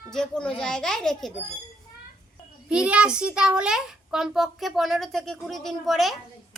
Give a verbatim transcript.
যে কোনো জায়গায় রেখে দেব। ফিরে আসছি তাহলে কমপক্ষে পনেরো থেকে কুড়ি দিন পরে।